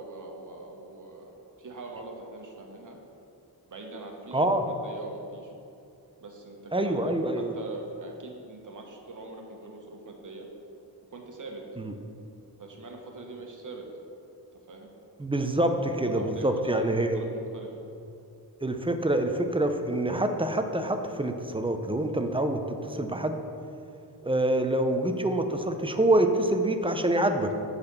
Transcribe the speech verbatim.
في حاجة غلط احنا مش فاهمينها، بعيدا عن في ظروف اه مادية او مفيش. بس انت ايوه كمحمود، ايوه فانت ايوه. اكيد انت ما عادش طول عمرك من غير ظروف مادية، كنت ثابت. مم. فاشمعنى الفترة دي مبقاش ثابت؟ انت فاهم؟ بالظبط كده، او ليه بالظبط يعني بتفكر هي بطريقة مختلفة؟ الفكره الفكره في ان حتى حتى حتى في الاتصالات، لو انت متعود تتصل بحد، آه، لو جيت يوم ما اتصلتش هو يتصل بيك عشان يعاتبك.